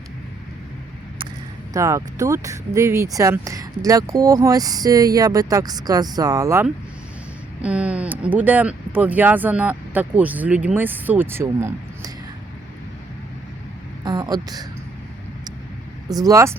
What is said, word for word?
Так, тут, дивіться, для когось, я би так сказала, буде пов'язана також з людьми з соціумом. От, з власним